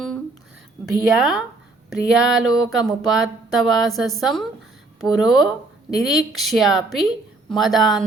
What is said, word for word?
భియా ప్రియాలోకముపాత్తవాససం పురో నిరీక్ష్యాపి మదాన్